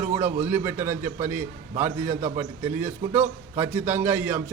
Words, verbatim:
కూడా వదిలిపెట్టరని చెప్పని భారతీయ జనతా పార్టీ తెలియజేసుకుంటూ ఖచ్చితంగా ఈ అంశం